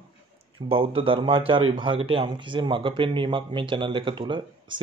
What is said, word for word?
බෞද්ධ ධර්මාචාර විභාගයට යම්කිසි මඟ පෙන්වීමක් මේ channel එක තුල